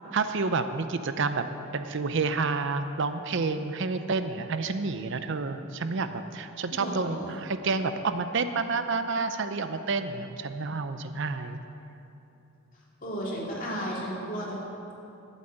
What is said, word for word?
ถ้าฟีลแบบมีกิจกรรมแบบเป็นฟีลเฮฮาร้องเพลงให้เต้นอย่างเงี้ยอันนี้ฉันหนีนะเธอฉันไม่อยากแบบฉันชอบโดนให้แกล้งแบบออกมาเต้นมามามามาชาลีออกมาเต้นฉันไม่เอาฉันอาย เออฉันก็อายฉันกลัวแบบ